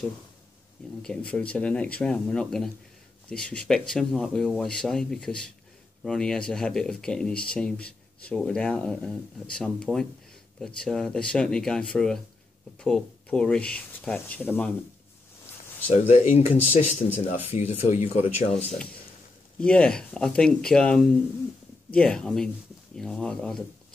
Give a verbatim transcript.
you know, getting through to the next round. We're not going to disrespect them like we always say, because Ronnie has a habit of getting his teams sorted out at, uh, at some point. But uh, they're certainly going through a, a poor, poorish patch at the moment. So they're inconsistent enough for you to feel you've got a chance then? Yeah, I think, um, yeah, I mean, you know, I'd, I'd